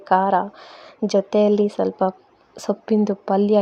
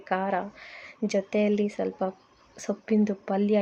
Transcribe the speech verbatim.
ಖಾರ, ಜೊತೆಯಲ್ಲಿ ಸ್ವಲ್ಪ ಸೊಪ್ಪಿಂದು ಪಲ್ಯ